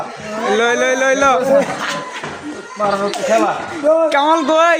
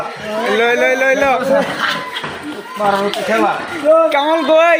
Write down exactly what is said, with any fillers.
লো লো লো লো কামাল কই